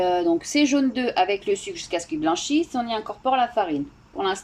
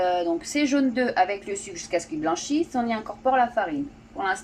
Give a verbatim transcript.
Euh, donc c'est jaune d'œuf avec le sucre jusqu'à ce qu'il blanchisse. On y incorpore la farine. Pour l'instant,